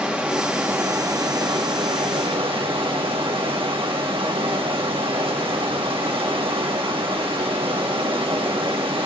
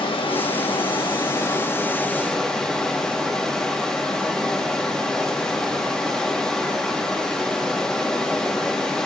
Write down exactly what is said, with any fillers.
(no speech)